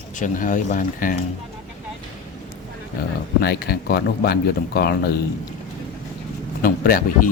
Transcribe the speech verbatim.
ចឹងហើយបានខាងផ្នែកខាងគាត់នោះបានយកតម្កល់នៅក្នុងព្រះវិហារ